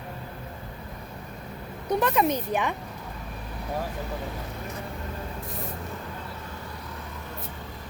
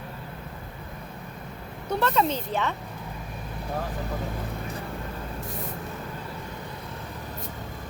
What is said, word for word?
ತುಂಬ ಕಮ್ಮಿ ಇದೆಯಾ?